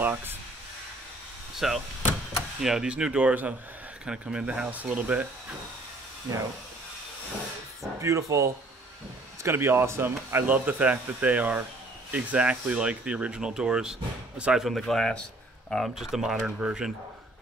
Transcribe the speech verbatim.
locks. So, you know, these new doors uh, kind of come in the house a little bit. You know, beautiful. It's going to be awesome. I love the fact that they are exactly like the original doors, aside from the glass, um, just a modern version.